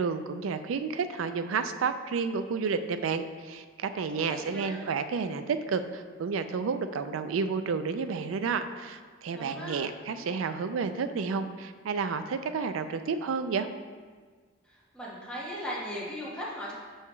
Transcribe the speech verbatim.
Trường cũng như là khuyến khích họ dùng hashtag riêng của khu du lịch nè bạn. Cách này nha sẽ lan tỏa cái hình ảnh tích cực cũng như là thu hút được cộng đồng yêu môi trường đến với bạn nữa đó. Theo bạn nè, khách sẽ hào hứng với hình thức này không? Hay là họ thích các cái hoạt động trực tiếp hơn vậy? Mình thấy á là nhiều cái du khách họ